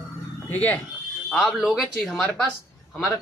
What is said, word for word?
ठीक है, आप लोगे चीज हमारे पास, हमारा